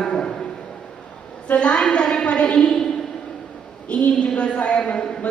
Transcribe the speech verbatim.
Selain daripada ini, ingin juga saya